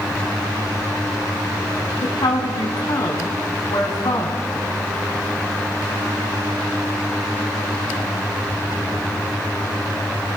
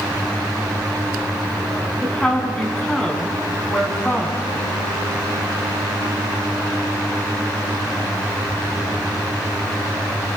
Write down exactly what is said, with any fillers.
But how did you come? Where from?